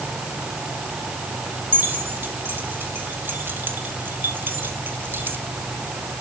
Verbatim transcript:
(no speech)